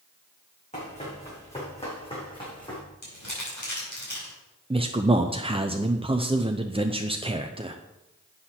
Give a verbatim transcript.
Miss Grammont has an impulsive and adventurous character.